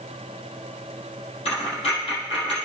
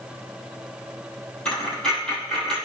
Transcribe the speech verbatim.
(no speech)